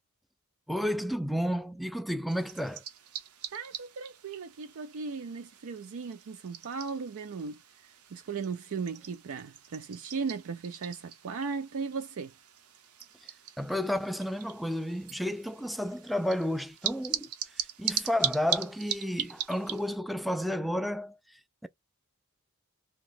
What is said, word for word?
Oi, tudo bom? E contigo, como é que tá? Tá, tudo tranquilo aqui. Tô aqui nesse friozinho aqui em São Paulo, vendo, um- escolhendo um filme aqui pra, pra assistir, né? Pra fechar essa quarta. E você? Rapaz, eu tava pensando a mesma coisa, vi. Cheguei tão cansado de trabalho hoje, tão enfadado que a única coisa que eu quero fazer agora